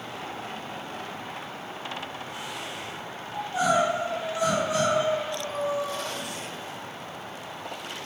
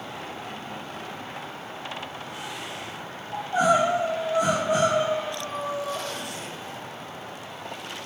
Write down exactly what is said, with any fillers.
(no speech)